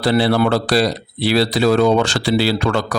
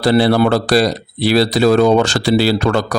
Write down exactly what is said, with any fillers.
തന്നെ നമ്മുടെയൊക്കെ ജീവിതത്തിലെ ഓരോ വർഷത്തിൻ്റെയും തുടക്കം